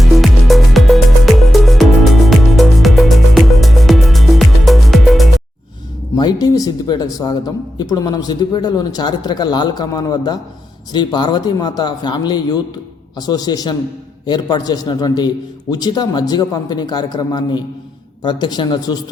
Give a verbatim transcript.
MyTV సిద్దిపేటకు స్వాగతం. ఇప్పుడు మనం సిద్దిపేటలోని చారిత్రక లాల్ కమాన్ వద్ద Shri Parvati Mata family youth association ఏర్పాటు చేసినటువంటి ఉచిత మజ్జిగ పంపిణీ కార్యక్రమాన్ని ప్రత్యక్షంగా చూస్తూ